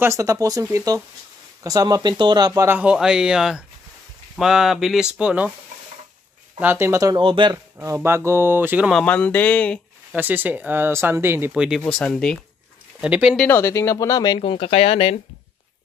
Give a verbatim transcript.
bukas tatapusin po ito kasama pintura para ho ay uh, mabilis po, no, natin ma-turn over uh, bago siguro mga Monday kasi uh, Sunday, hindi pwede po Sunday. Na depende, no, titingnan po namin kung kakayanin.